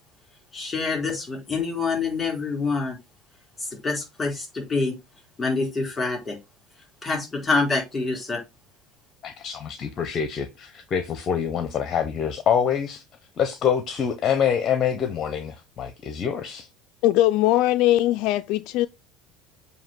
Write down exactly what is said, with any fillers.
Share this with anyone and everyone. It's the best place to be, Monday through Friday. Pass the time back to you, sir. Thank you so much, Dee. Appreciate you. Grateful for you. Wonderful to have you here as always. Let's go to M A. M A, good morning. Mike is yours. Good morning. Happy Tuesday.